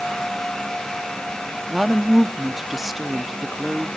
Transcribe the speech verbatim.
Not a movement disturbed the globe.